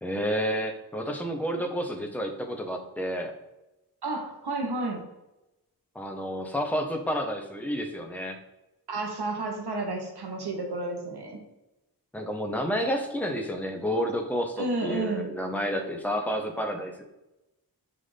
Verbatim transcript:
ええ、私もゴールドコースト実は行ったことがあって、あ、はいはい。あの、サーファーズパラダイスいいですよね。あ、サーファーズパラダイス楽しいところですね。なんかもう名前が好きなんですよね。ゴールドコースうトっていんうん。う名前だって、サーファーズパラダイス。